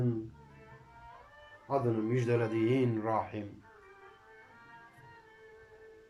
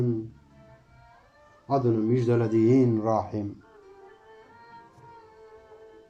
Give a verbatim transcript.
Adını müjdelediğin Rahim.